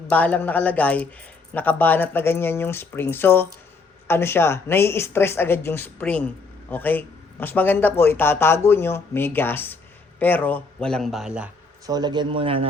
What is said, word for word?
balang nakalagay, nakabanat na ganyan yung spring. So, ano siya, nai-stress agad yung spring. Okay? Mas maganda po, itatago nyo, may gas, pero walang bala. So, lagyan muna na